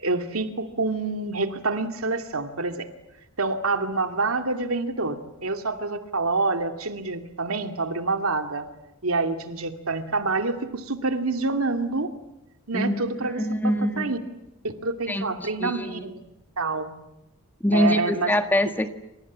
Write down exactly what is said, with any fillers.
eu fico com recrutamento e seleção, por exemplo. Então, abro uma vaga de vendedor. Eu sou a pessoa que fala, olha, o time de recrutamento abriu uma vaga. E aí o time de recrutamento trabalha e eu fico supervisionando, né, uhum. tudo para ver se a pessoa está saindo. E quando tem, sei lá, treinamento e tal. Entendi, é, você mas... é a peça